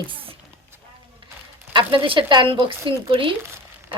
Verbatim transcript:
আপনাদের সাথে আনবক্সিং করি।